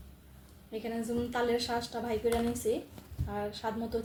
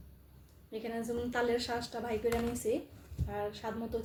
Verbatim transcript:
এখানে যেমন তালের শাঁসটা ভাই করে নিয়েছি আর স্বাদ মতো